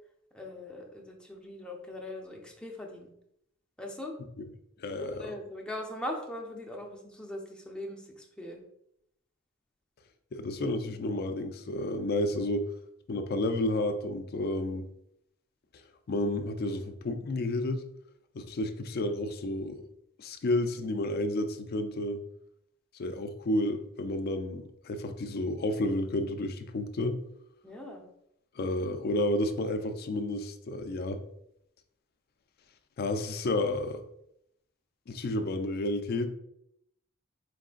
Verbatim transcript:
äh, in der Theorie oder auch generell so X P verdienen. Weißt du? Ja, ja, ja. Also, egal was man macht, man verdient auch noch ein bisschen zusätzlich so Lebens-X P. Ja, das wäre natürlich nochmal Dings, äh, nice, also dass man ein paar Level hat und ähm, man hat ja so von Punkten geredet. Also vielleicht gibt es ja dann auch so Skills, die man einsetzen könnte. Das wäre ja auch cool, wenn man dann einfach die so aufleveln könnte durch die Punkte. Ja. Äh, oder dass man einfach zumindest, äh, ja, ja, es ist ja natürlich aber in Realität